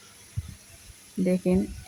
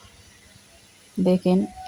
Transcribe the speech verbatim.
দেখেন